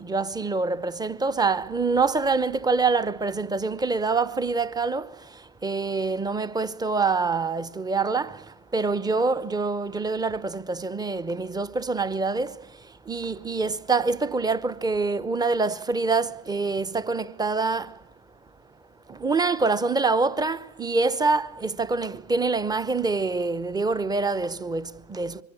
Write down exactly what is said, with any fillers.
yo así lo represento, o sea, no sé realmente cuál era la representación que le daba Frida Kahlo, eh, no me he puesto a estudiarla, pero yo, yo, yo le doy la representación de, de mis dos personalidades. Y, y está, es peculiar porque una de las Fridas eh, está conectada una al corazón de la otra, y esa está conect- tiene la imagen de, de Diego Rivera, de su, ex, de su